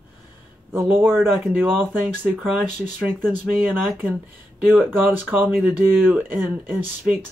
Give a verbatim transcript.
the Lord. I can do all things through Christ who strengthens me, and I can do what God has called me to do and, and speak to